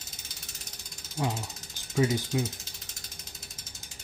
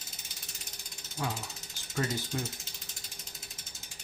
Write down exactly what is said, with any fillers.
Wow, it's pretty smooth.